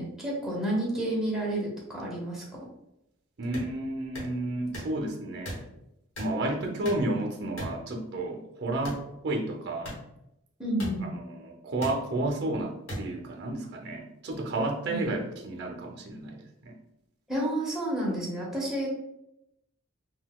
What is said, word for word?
結構何系見られるとかありますか？うーん、そうですね。まあ、割と興味を持つのは、ちょっとホラーっぽいとか、うん。あの、怖、怖そうなっていうか、なんですかね。ちょっと変わった映画が気になるかもしれないですね。いやー、そうなんですね。私、